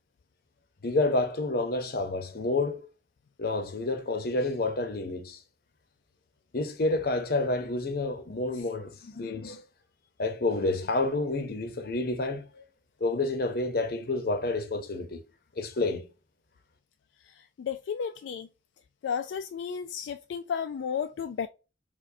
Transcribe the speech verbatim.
Bigger bathroom, longer showers, more lawns without considering water limits. This create a culture while using a more more feels like progress. How do we redef- redefine progress in a way that includes water responsibility? Explain. Definitely. Process means shifting from more to better